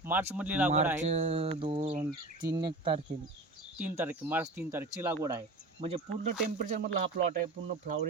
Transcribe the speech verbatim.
मार्च मधली लागवड आहे, दोन तीन एक तारखेला तीन तारीख मार्च तीन तारखेची लागवड आहे. म्हणजे पूर्ण टेम्परेचर मधला हा प्लॉट आहे, पूर्ण फ्लावरिंग